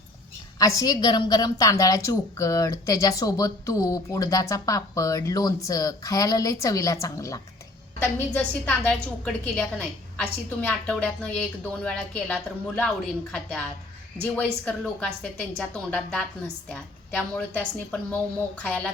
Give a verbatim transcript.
अशी गरम गरम तांदळाची उकड, त्याच्यासोबत तूप, उडदाचा पापड, लोणचं खायला लई चवीला चांगलं लागते. आता मी जशी तांदळाची उकड केल्या का नाही, अशी तुम्ही आठवड्यातनं एक दोन वेळा केला तर मुलं आवडीन खात्यात. जी वयस्कर लोक असतात त्यांच्या तोंडात दात नसतात, त्यामुळे त्यासनी पण मऊ मऊ खायला